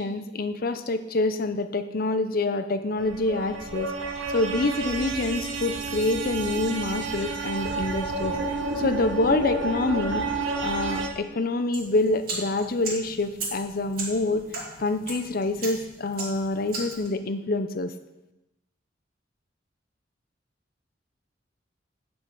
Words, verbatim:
infrastructures and the technology uh, technology access. So these religions could create a new markets and industries. So the world economy uh, economy will gradually shift as a more countries rises uh, rises in the influences.